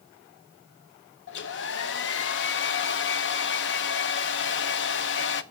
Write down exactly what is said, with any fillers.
(no speech)